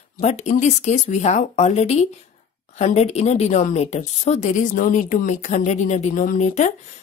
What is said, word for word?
But in this case we have already one hundred in a denominator. So there is no need to make one hundred in a denominator.